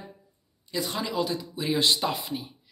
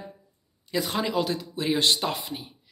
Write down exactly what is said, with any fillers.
dit gaan nie altyd oor jou staf nie.